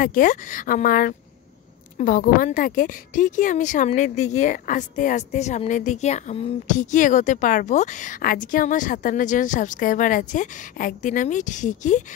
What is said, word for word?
থাকে আমার ভগবান থাকে ঠিকই আমি সামনের দিকে আস্তে আস্তে সামনের দিকে ঠিকই এগোতে পারবো। আজকে আমার সাতান্ন জন সাবস্ক্রাইবার আছে, একদিন আমি ঠিকই